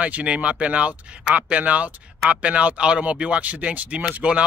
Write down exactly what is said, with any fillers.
Name up and out, up and out, up and out, automobile accidents, demons go now.